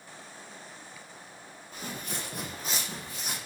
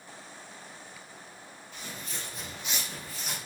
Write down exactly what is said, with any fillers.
(no speech)